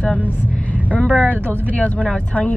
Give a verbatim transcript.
systems. Remember those videos when I was telling you